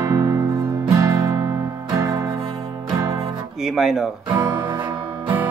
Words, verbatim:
E minor.